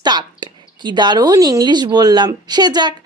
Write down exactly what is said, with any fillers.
Start. কি দারুণ English বললাম, সে যাক,